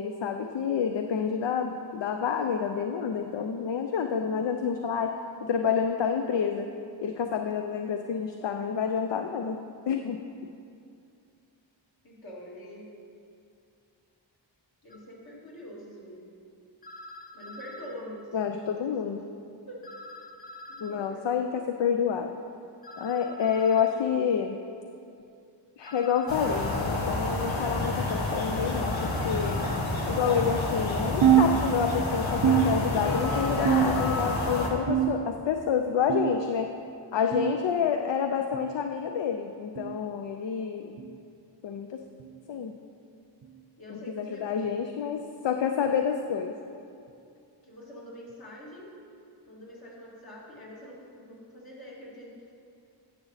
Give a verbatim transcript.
A gente sabe que depende da, da vaga e da demanda, então nem adianta, não adianta a gente falar, ah, tô trabalhando em tal empresa, ele ficar sabendo da empresa que a gente tá, não vai adiantar nada. Então, ele, ele sempre foi curioso, assim. Mas não perdoa mesmo. Não, de todo mundo. Não, só ele quer ser perdoado. Ai, é, eu acho que é igual eu falei, então não vou falar muita coisa pra ninguém não, porque igual ele assim, não sabe que eu aprendi a ajudar, ele tem que dar as pessoas, igual a gente, né? A gente era basicamente amiga dele, então ele foi muito assim, eu não quis ajudar a gente, mas só quer saber das coisas. Que você mandou mensagem, mandou mensagem no WhatsApp, aí você não, não fazia ideia que ele tinha